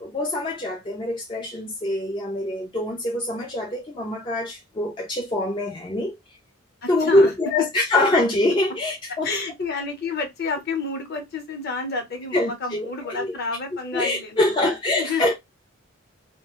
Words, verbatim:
वो समझ जाते हैं मेरे एक्सप्रेशन से या मेरे टोन से वो समझ जाते हैं कि मम्मा का आज वो अच्छे फ़ॉर्म में है नहीं। तो वो अच्छा। भी थोड़ा-सा हाँ जी। यानी कि बच्चे आपके मूड को अच्छे से जान जाते हैं कि मम्मा का जी। मूड बड़ा खराब है, पंगा नहीं लेना इनसे।